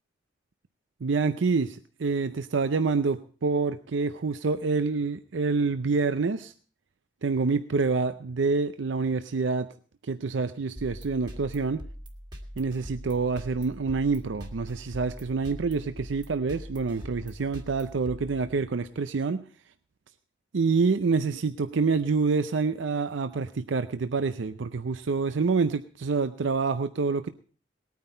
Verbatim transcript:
Bianquis, eh, te estaba llamando porque justo el, el viernes tengo mi prueba de la universidad, que tú sabes que yo estoy estudiando actuación y necesito hacer un- una impro. No sé si sabes qué es una impro, yo sé que sí, tal vez. Bueno, improvisación, tal, todo lo que tenga que ver con expresión. Y necesito que me ayudes a, a- a practicar, ¿qué te parece? Porque justo es el momento, o sea, trabajo, todo lo que